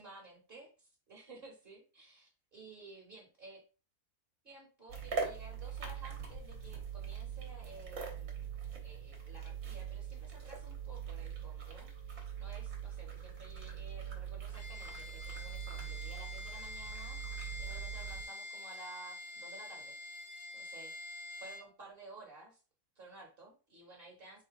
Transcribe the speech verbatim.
aproximadamente, sí. Y bien, eh, tiempo tiene que llegar dos horas antes de que comience eh, eh, la partida, pero siempre se atrasa un poco en el fondo. No es, no sé, por ejemplo, yo llegué, no recuerdo exactamente, pero te pongo un ejemplo, llegué a las diez de la mañana y realmente alcanzamos como a las dos de la tarde. Entonces, fueron un par de horas, fueron harto, y bueno, ahí te dan